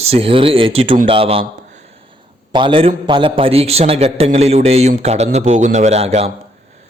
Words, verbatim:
സിഹിർ ഏറ്റിട്ടുണ്ടാവാം. പലരും പല പരീക്ഷണ ഘട്ടങ്ങളിലൂടെയും കടന്നു പോകുന്നവരാകാം.